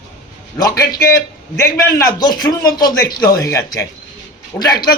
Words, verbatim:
লকেটকে দেখবেন না দস্যুর মতো দেখতে হয়ে গেছে, ওটা একটা